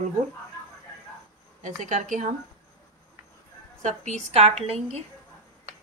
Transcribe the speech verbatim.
गोल ऐसे करके हम सब पीस काट लेंगे।